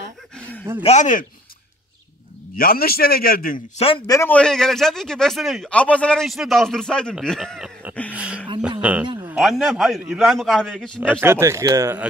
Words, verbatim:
Yani yanlış yere geldin. Sen benim oraya gelecektin ki ben seni abazaların içine daldırsaydım diye. Annem, annem. Annem hayır İbrahim'i kahveye geçin. Hakikaten